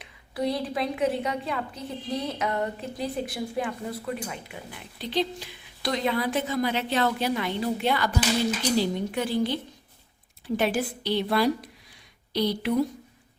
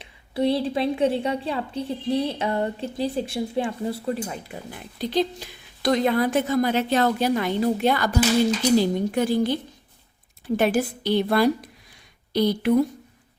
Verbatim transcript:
तो ये डिपेंड करेगा कि आपकी कितनी आ, कितने सेक्शंस में आपने उसको डिवाइड करना है, ठीक है। तो यहाँ तक हमारा क्या हो गया, नाइन हो गया। अब हम इनकी नेमिंग करेंगे, that is a one, A to,